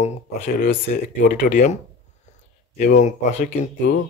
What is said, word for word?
পাশে রয়েছে একটি অডিটোরিয়াম এবং পাশে কিন্তু